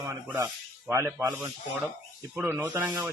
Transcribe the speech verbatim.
కూడా వాళ్ళే పాల్పంచుకోవడం, ఇప్పుడు నూతనంగా